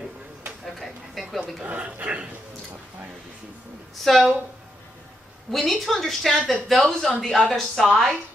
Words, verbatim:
Okay, I think we'll be good. So we need to understand that those on the other side